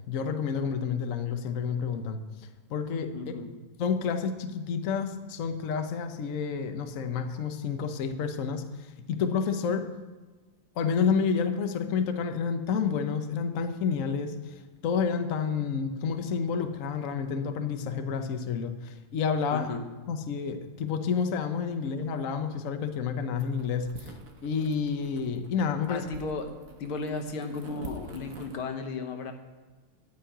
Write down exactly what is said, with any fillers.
Yo recomiendo completamente el Anglo siempre que me preguntan. Porque Ujú. eh, son clases chiquititas, son clases así de, no sé, máximo cinco o seis personas. Y tu profesor, o al menos la mayoría de los profesores que me tocaron, eran tan buenos, eran tan geniales. Todos eran tan, como que se involucraban realmente en tu aprendizaje, por así decirlo. Y hablaban Ujú. así, de- tipo chismoseábamos en inglés, hablábamos sobre cualquier macanadas en inglés. Y, y nada, me Ah, parece. tipo, tipo les hacían como, le inculcaban el idioma para